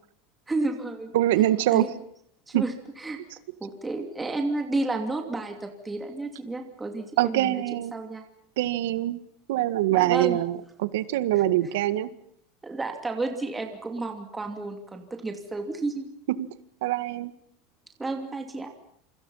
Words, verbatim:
Vâng. Không bị nhận trâu. Thế em đi làm nốt bài tập tí đã nhé chị nhé. Có gì chị em okay. nói chuyện sau nha. Ok. Chúc em làm bài. Vâng. Ok, chúc em làm bài điểm cao nhé. Dạ, cảm ơn chị. Em cũng mong qua môn còn tốt nghiệp sớm. Bye bye em. Vâng, bye chị ạ.